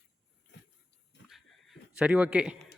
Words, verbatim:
சரி, ஓகே.